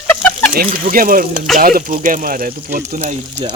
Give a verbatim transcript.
Enggak punya baru, dah tu punya marah, tu pottu na ijja.